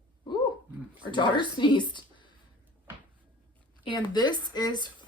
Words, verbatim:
Ooh, our daughter sneezed. And this is